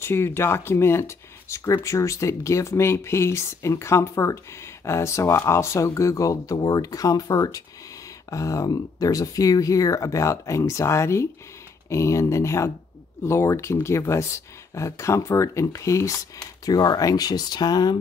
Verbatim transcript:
to document scriptures that give me peace and comfort. Uh, so I also Googled the word comfort. Um, there's a few here about anxiety, and then how Lord can give us uh, comfort and peace through our anxious time.